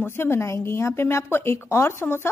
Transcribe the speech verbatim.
समोसे बनाएंगे। यहाँ पे मैं आपको एक और समोसा